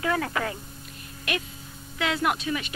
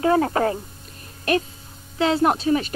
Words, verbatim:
do anything. If there's not too much